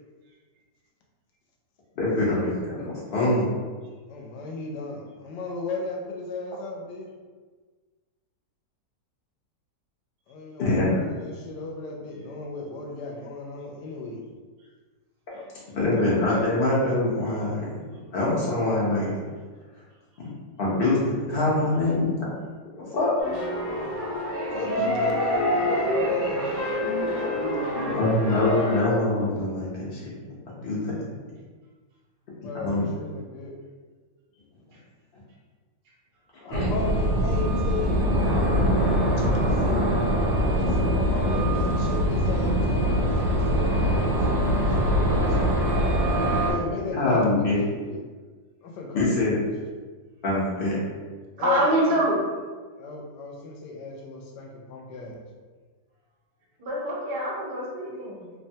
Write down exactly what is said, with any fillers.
That bitch don't even got no phone. Oh man, he done. I'm on the way. I put his ass out, bitch. I don't even want to Yeah, bring that shit over that bitch, knowing what Water got going on anyway. but that bitch not that my dude, boy. Like, that was someone like on Deuce calling my name. Like, what the fuck? Fuck is you talking about? What the fuck going on? Oh no, no, it wasn't like that shit. On Deuce text me. Bro, you Um, tripping, bitch. On bro, nigga can't even tell you. Man, listen, on bro, nigga, check this out, G. Like I said, bro, listen, listen, listen. Hey, make that call me, bitch. bitch. bitch. I'm finna you call you, said, bitch. nah, bitch. Call Hey, me too. I, I was finna say, add your little stinking funk ass. But fuck yeah, I'm finna go to sleep then.